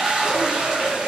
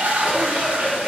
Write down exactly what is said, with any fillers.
(no speech)